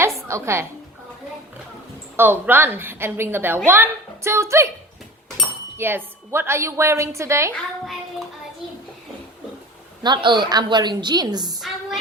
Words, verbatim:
Yes? Okay. Oh, run and ring the bell. One, two, three. Yes. What are you wearing today? I'm wearing a jeans. Not uh, I'm wearing jeans. I'm